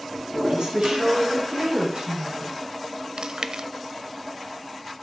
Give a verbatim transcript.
It's the show of the theater channel.